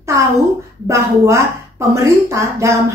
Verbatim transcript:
tahu bahwa pemerintah dalam